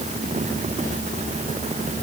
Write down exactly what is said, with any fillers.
(no speech)